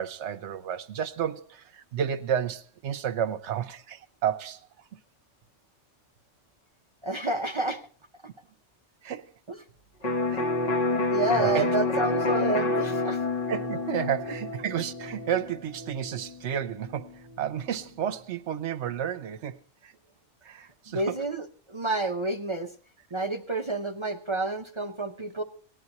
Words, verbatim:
us, either of us. Just don't delete the ins- Instagram account apps. Yeah, that sounds so healthy. Yeah, because healthy texting is a skill, you know. At least most people never learn it. This So, is my weakness. ninety percent of my problems come from people.